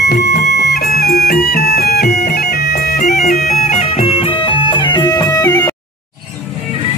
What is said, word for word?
(no speech)